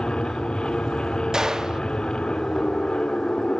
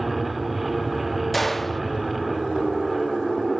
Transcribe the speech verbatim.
(no speech)